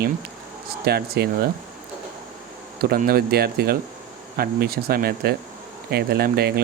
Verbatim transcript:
Start ചെയ്യുന്നത്. തുടർന്ന് വിദ്യാർത്ഥികൾ അഡ്മിഷൻ സമയത്ത് ഏതെല്ലാം രേഖകൾ